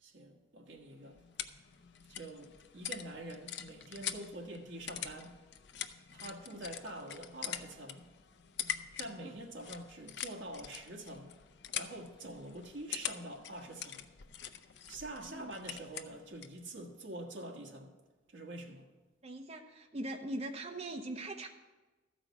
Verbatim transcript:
行，我给你一个，就一个男人每天都坐电梯上班，他住在大楼的二十层，但每天早上只坐到十层，然后走楼梯上到二十层，下下班的时候呢，就一次坐坐到底层，这是为什么？等一下，你的你的汤面已经太长。